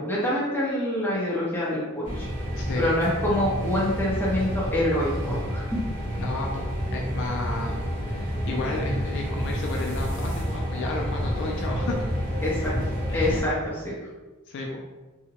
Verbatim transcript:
completamente la ideología del Butch, sí. Pero no es como un pensamiento heroico. No, es más... Igual es, es como irse por el lado fácil, pues ya los mata todo y chao. Exacto, exacto, sí. Sí.